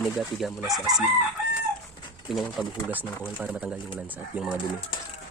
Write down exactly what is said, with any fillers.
Nagatiga mo na sa asin. Ganyan yung paghuhugas ng kahon para matanggal yung lansa at yung mga dumi.